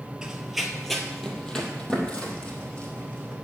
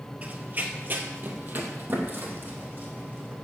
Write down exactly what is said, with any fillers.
(no speech)